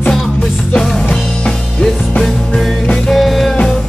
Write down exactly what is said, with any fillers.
time we start. It's been raining